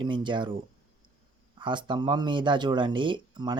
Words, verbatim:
నిర్మించారు. ఆ స్తంభం మీద చూడండి మన